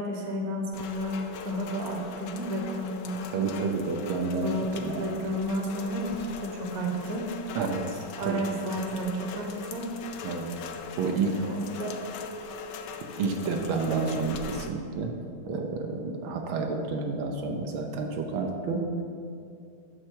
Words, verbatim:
şeyden sonra daha da arttı ve evet, evet, evet. Reklamdan sonra işte çok arttı. Evet. Araç zaten çok arttı. Evet. Bu ilk, ilk depremden sonra kesinlikle e, Hatay depreminden sonra zaten çok arttı.